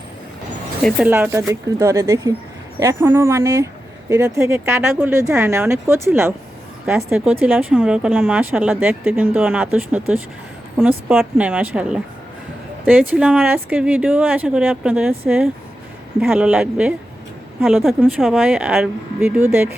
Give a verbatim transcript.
এটা লাউটা একটু ধরে দেখি, এখনও মানে এটা থেকে কাটাগুলো যায় না, অনেক কচি লাউ, গাছ থেকে কচি লাউ সংগ্রহ করলাম। মাশাআল্লাহ দেখতে কিন্তু নাতুস নতুস, কোনো স্পট নাই মাশাআল্লাহ। তো এই ছিল আমার আজকের ভিডিও, আশা করি আপনাদের কাছে ভালো লাগবে। ভালো থাকুন সবাই, আর ভিডিও দেখ